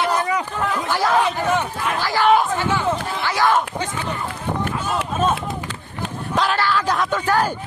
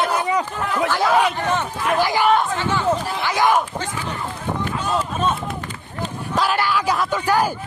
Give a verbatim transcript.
তারা আগে হাত ধরছে।